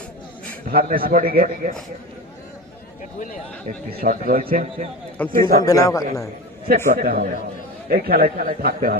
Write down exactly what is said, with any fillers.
ধারণা স্পোর্টিং এর একটি শট রয়েছে, চেক করতে হবে, এই খেলায় থাকতে হবে।